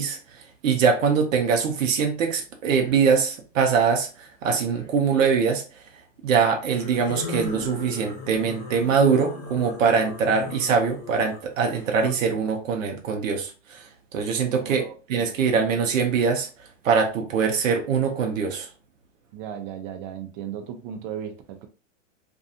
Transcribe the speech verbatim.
y ya cuando tengas suficientes eh, vidas pasadas, así un cúmulo de vidas, ya él digamos que es lo suficientemente maduro como para entrar y sabio para ent- a- entrar y ser uno con él, con Dios. Entonces yo siento que tienes que ir al menos cien vidas para tú poder ser uno con Dios. Ya, ya, ya, ya, entiendo tu punto de vista.